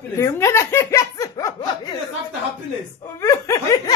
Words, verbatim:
Happiness. Happiness after happiness.